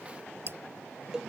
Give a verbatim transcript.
(no speech)